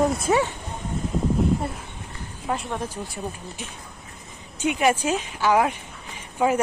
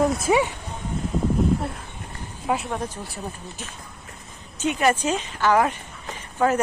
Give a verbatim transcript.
চলছে আর বাসা বাঁধা চলছে মোটামুটি। ঠিক আছে, আবার পরে